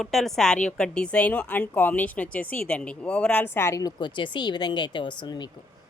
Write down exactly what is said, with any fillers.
Total sari యొక్క design and combination వచ్చేసి ఇదండి. ఓవరాల్ శారీ లుక్ వచ్చేసి ఈ విధంగా అయితే వస్తుంది మీకు.